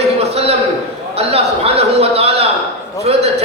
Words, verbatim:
वसल्लम अल्लाह सुब्हानहू व तआला